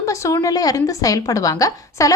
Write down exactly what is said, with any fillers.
குடும்ப சூழ்நிலை அறிந்து செயல்படுவாங்க. செலவு